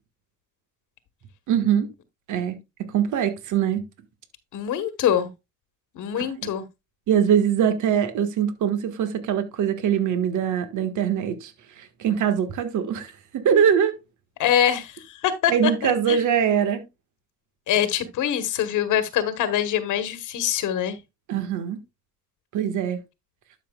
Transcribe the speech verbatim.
Uhum. É, é complexo, né? Muito, muito. E às vezes até eu sinto como se fosse aquela coisa, aquele meme da, da internet. Quem casou, casou. É, Quem não casou já era. é tipo isso, viu? Vai ficando cada dia mais difícil, né? Aham, pois é.